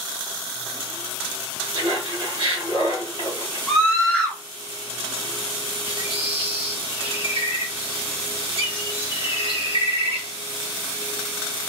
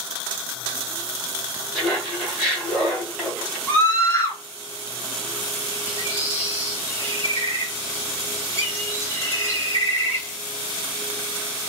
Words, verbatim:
(no speech)